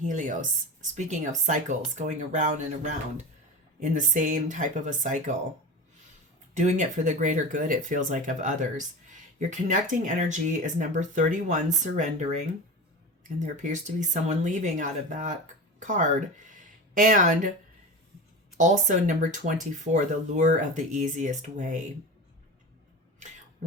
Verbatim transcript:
Helios, speaking of cycles, going around and around in the same type of a cycle, doing it for the greater good, it feels like, of others. Your connecting energy is number thirty-one, surrendering. And there appears to be someone leaving out of that card. And also number twenty-four, the lure of the easiest way.